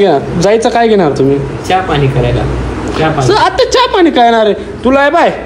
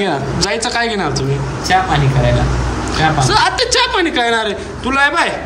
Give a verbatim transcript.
जायचं काय घेणार तुम्ही? चहा पाणी करायला. आता चहा पाणी काय येणार आहे तुला? आहे बाय